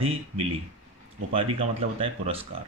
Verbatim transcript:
उपाधि मिली। उपाधि का मतलब होता है पुरस्कार।